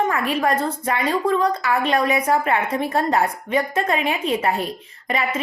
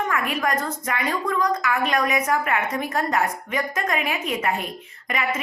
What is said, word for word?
मागील बाजूस जाणीवपूर्वक आग लावल्याचा प्राथमिक अंदाज व्यक्त करण्यात येत आहे। रात्री